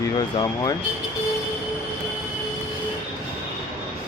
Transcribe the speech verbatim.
কিভাবে জাম হয়।